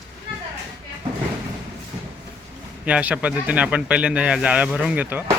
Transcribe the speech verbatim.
या अशा पद्धतीने आपण पहिल्यांदा ह्या जाळ्या भरून घेतो.